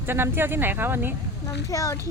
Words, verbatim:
จะนำเที่ยวที่ไหนคะวันนี้นำเที่ยวที่